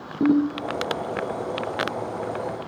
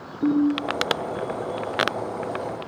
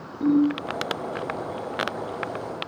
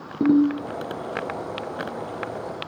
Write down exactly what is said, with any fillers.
(no speech)